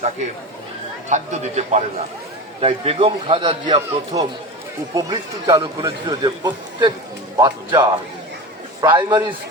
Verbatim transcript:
তাকে খাদ্য দিতে পারে না। তাই বেগম খালেদা জিয়া প্রথম উপবৃত্তি চালু করেছিল যে প্রত্যেক বাচ্চা প্রাইমারি